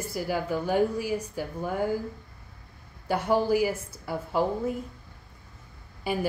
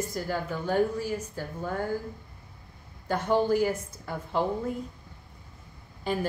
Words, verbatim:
Of the lowliest of low, the holiest of holy, and the